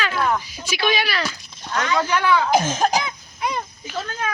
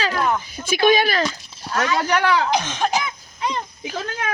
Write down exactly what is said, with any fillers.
Si Kuya na. Ay, ko dyan na. Ikaw na yan.